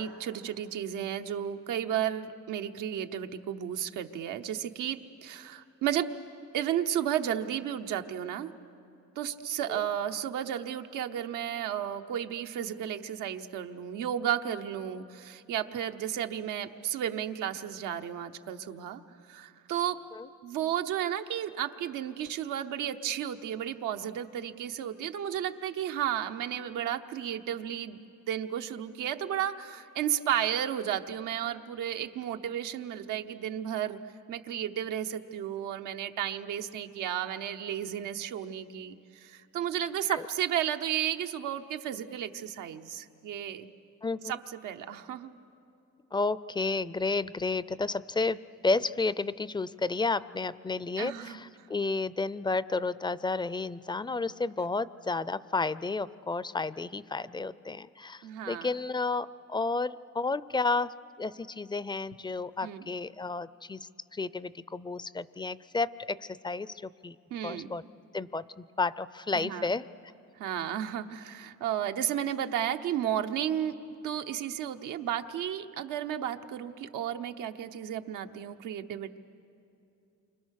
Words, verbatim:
छोटी-छोटी चीज़ें हैं जो कई बार मेरी क्रिएटिविटी को बूस्ट करती है। जैसे कि मैं जब इवन सुबह जल्दी भी उठ जाती हूँ ना, तो स अ, सुबह जल्दी उठ के अगर मैं अ, कोई भी फिज़िकल एक्सरसाइज़ कर लूँ, योगा कर लूँ या फिर जैसे अभी मैं स्विमिंग क्लासेस जा रही हूँ आजकल सुबह, तो हुँ, वो जो है ना कि आपकी दिन की शुरुआत बड़ी अच्छी होती है, बड़ी पॉज़िटिव तरीके से होती है, तो मुझे लगता है कि हाँ, मैंने बड़ा क्रिएटिवली दिन को शुरू किया है, तो बड़ा इंस्पायर हो जाती हूँ मैं और पूरे एक मोटिवेशन मिलता है कि दिन भर मैं क्रिएटिव रह सकती हूँ और मैंने टाइम वेस्ट नहीं किया, मैंने लेज़ीनेस शो नहीं की। तो मुझे लगता है हुँ, सबसे पहला तो ये है कि सुबह उठ के फिज़िकल एक्सरसाइज़, ये हुँ, हुँ। सबसे पहला। Okay, great, great. तो सबसे बेस्ट क्रिएटिविटी चूज़ करी है आपने अपने लिए कि दिन भर तरोताज़ा रहे इंसान, और उससे बहुत ज़्यादा फ़ायदे, ऑफ़ कोर्स फ़ायदे ही फ़ायदे होते हैं। हाँ। लेकिन अ, और और क्या ऐसी चीज़ें हैं जो हुँ, आपके अ, चीज़ क्रिएटिविटी को बूस्ट करती हैं एक्सेप्ट एक्सरसाइज़, जो कि ऑफ़ कोर्स हुँ। बहुत इम्पोर्टेंट पार्ट ऑफ लाइफ हाँ। है? हाँ। अ, जैसे मैंने बताया कि मॉर्निंग तो इसी से होती है, बाकी अगर मैं बात करूँ कि और मैं क्या-क्या चीज़ें अपनाती हूँ क्रिएटिविटी